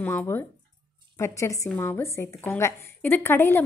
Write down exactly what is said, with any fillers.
மாவு பச்சரிசி மாவு சேர்த்துக்கோங்க. இது கடையில்